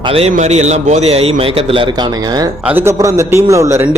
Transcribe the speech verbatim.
அதே மாதிரி எல்லாம் போதையாகி மயக்கத்துல இருக்கானுங்க. அதுக்கப்புறம் அந்த டீம்ல உள்ள ரெண்டு